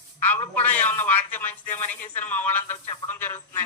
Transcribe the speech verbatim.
ఆవిడ కూడా ఏమన్నా వాడితే మంచిదేమని చేశారు మా వాళ్ళందరూ చెప్పడం జరుగుతుంది.